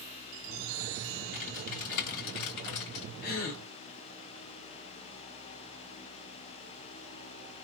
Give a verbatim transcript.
(no speech)